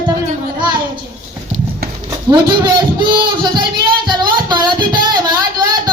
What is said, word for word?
તમને મજા આવે છે. મોટી ફેસબુક સોશિયલ મીડિયા ચાલવા મારાથી થાય મારા દ્વારા